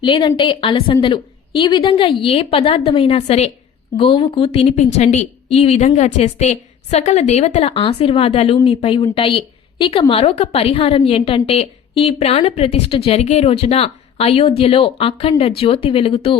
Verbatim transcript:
లేదంటే అలసందలు, ఈ విధంగా ఏ పదార్థమైనా సరే గోవుకు తినిపించండి. ఈ విధంగా చేస్తే సకల దేవతల ఆశీర్వాదాలు మీపై ఉంటాయి. ఇక మరొక పరిహారం ఏంటంటే, ఈ ప్రాణ ప్రతిష్ఠ జరిగే రోజున అయోధ్యలో అఖండ జ్యోతి వెలుగుతూ